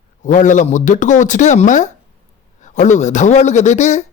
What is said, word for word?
వాళ్ళలా ముద్దెట్టుకోవచ్చుటే అమ్మా, వాళ్ళు వెధవాళ్ళు కదేటే.